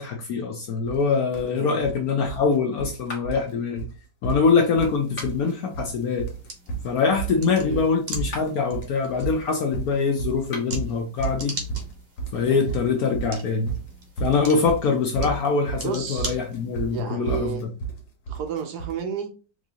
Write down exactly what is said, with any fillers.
باضحك فيه أصلًا، اللي هو إيه رأيك إن أنا أحوّل أصلًا وأريّح دماغي؟ ما هو أنا باقول لك أنا كنت في المنحة حاسبات، فريّحت دماغي بقى وقُلت مش هارجع وبتاع، بعدين حصلت بقى إيه الظروف الغير متوقعة دي، فإيه اضطريت أرجع تاني، فأنا بافكّر بصراحة أحوّل حاسبات بُص، وأريّح دماغي من كل القرف يعني ده. خُد النصيحة منّي